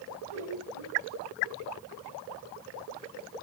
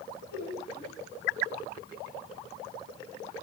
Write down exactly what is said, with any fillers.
(no speech)